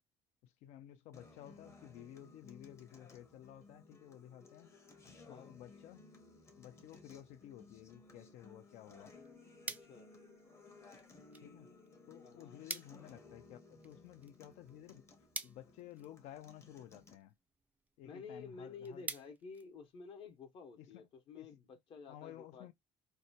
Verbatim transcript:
उसकी फैमिली, उसका बच्चा होता है, उसकी बीवी होती है, बीवी का किसी का अफेयर चल रहा होता है, ठीक है, वो दिखाते हैं। और बच्चा, बच्चे को क्यूरियोसिटी होती है कि कैसे हुआ, क्या हुआ, अच्छा ठीक है। तो वो धीरे धीरे ढूंढने लगता है क्या, तो उसमें भी क्या होता है, धीरे धीरे बच्चे लोग गायब होना शुरू हो जाते हैं एक ही मैंने टाइम। हर मैंने ये हर देखा है कि उसमें ना एक गुफा होती है, इसमें तो उसमें इस एक बच्चा हाँ जाता है वही गुफा उसमें